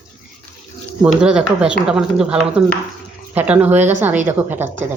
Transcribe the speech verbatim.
বন্ধুরা দেখো বেসনটা আমার কিন্তু ভালো মতন ফেটানো হয়ে গেছে, আর এই দেখো ফেটাচ্ছে।